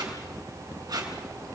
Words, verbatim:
(no speech)